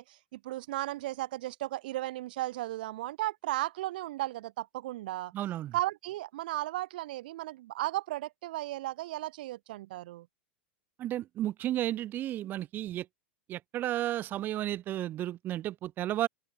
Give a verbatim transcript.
ఇప్పుడు స్నానం చేశాక జస్ట్ ఒక ఇరవై నిమిషాలు చదువుదాము అంటే ఆ ట్రాక్‌లోనే ఉండాలి గదా! తప్పకుండా. అవునవును. కాబట్టి మన అలవాట్లనేవి మనకు బాగా ప్రొడక్టివ్ అయ్యేలాగా ఎలా చేయొచ్చంటారు? అంటే ముఖ్యంగా ఏంటంటే మనకి ఎక్ ఎక్కడ సమయం అనేది దొ దొరుకుతుందంటే పొ తెల్లవారు